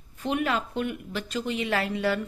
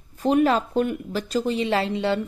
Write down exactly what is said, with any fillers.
full आपको बच्चों को ये लाइन लर्न